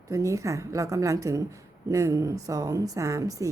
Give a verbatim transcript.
ตัวนี้ค่ะเรากำลังถึงหนึ่ง สอง สาม สี่